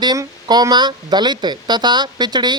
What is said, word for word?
मुस्लिम, comma, दलित तथा पिछड़ी